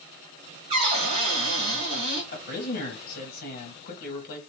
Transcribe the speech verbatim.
A prisoner, said Sam, quickly replacing